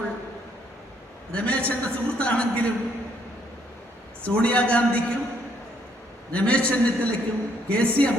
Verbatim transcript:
രമേശന്റെ സുഹൃത്താണെങ്കിലും സോണിയാഗാന്ധിക്കും Ramesh ചെന്നിത്തലയ്ക്കും K C